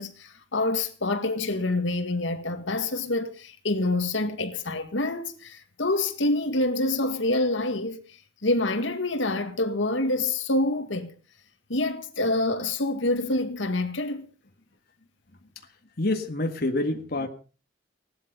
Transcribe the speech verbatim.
or spotting children waving at the buses with innocent excitements. Those teeny glimpses of real life reminded me that the world is so big, yet uh, so beautifully connected. Yes, my favorite part